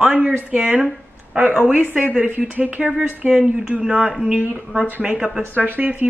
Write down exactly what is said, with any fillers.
on your skin. I always say that if you take care of your skin, you do not need much makeup, especially if you